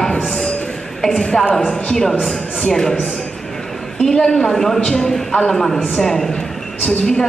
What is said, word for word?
excitados, giros ciegos. Hilan la noche al amanecer, sus vidas